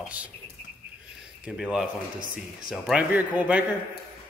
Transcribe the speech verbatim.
It's gonna be a lot of fun to see. So Brian Beard, Coldwell Banker,